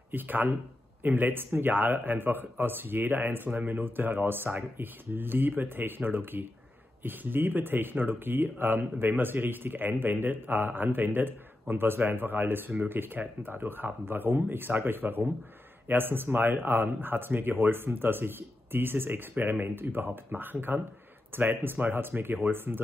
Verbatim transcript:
Ich kann im letzten Jahr einfach aus jeder einzelnen Minute heraus sagen, ich liebe Technologie. Ich liebe Technologie, ähm, wenn man sie richtig einwendet, äh, anwendet und was wir einfach alles für Möglichkeiten dadurch haben. Warum? Ich sage euch warum. Erstens mal ähm, hat es mir geholfen, dass ich dieses Experiment überhaupt machen kann. Zweitens mal hat es mir geholfen, dass